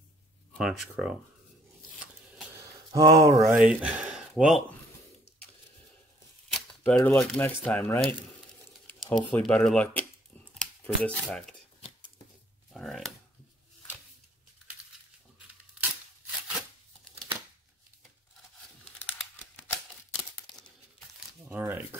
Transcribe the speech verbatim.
Honchkrow. All right. Well, better luck next time, right? Hopefully better luck for this pack. All right. All right.